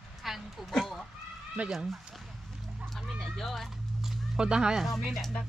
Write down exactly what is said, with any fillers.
ทางปูโบไม่จังอันไม่เนี่ยเยอะอ่ะคนตาหายอ่ะ